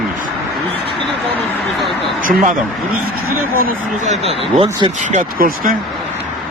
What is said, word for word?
yuz ikkida qonunsiz bo'lsa aytadi. Tushunmadim. yuz ikkida qonunsiz bo'lsa aytadi. Yo'l sertifikatni ko'rsating.